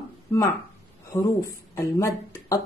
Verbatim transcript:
مع حروف المد